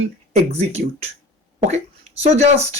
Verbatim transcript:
execute. Okay, so just